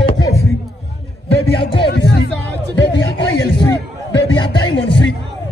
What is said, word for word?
cocoa free, baby are gold free, baby are oil free, baby are diamond free.